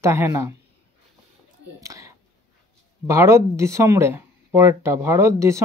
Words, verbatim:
ताहेना। भारत दिसम रे परेरटा भारत दिसम